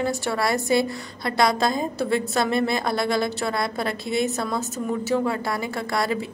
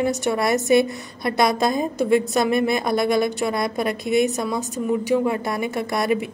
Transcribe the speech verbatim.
इस चौराहे से हटाता है तो विगत समय में अलग अलग चौराहे पर रखी गई समस्त मूर्तियों को हटाने का कार्य भी